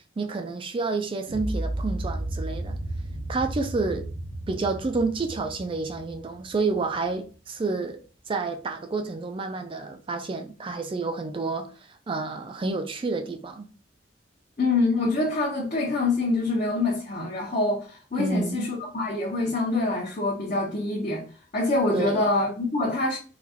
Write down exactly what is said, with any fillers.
你可能需要一些身体的碰撞之类的，它就是比较注重技巧性的一项运动，所以我还是在打的过程中慢慢的发现它还是有很多呃很有趣的地方。嗯，我觉得它的对抗性就是没有那么强，然后危险系嗯，数的话也会相对来说比较低一点。而且我觉对，得，如果它是